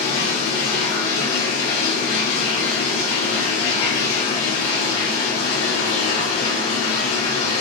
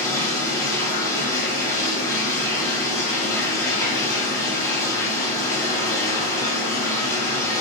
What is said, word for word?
(no speech)